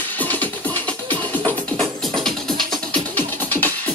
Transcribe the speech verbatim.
(no speech)